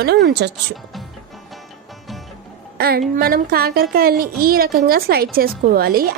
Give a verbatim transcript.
ఉంచొచ్చు. And మనం కాకరకాయల్ని ఈ రకంగా స్లైడ్ చేసుకోవాలి.